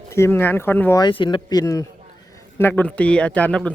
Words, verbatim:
ทีมงานคอนวอยศิลปินนักดนตรีอาจารย์นักดน